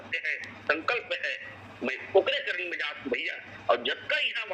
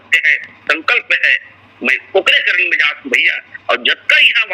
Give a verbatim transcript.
है, संकल्प है, मैं ओकरे करन में जात भैया। और जब का यहाँ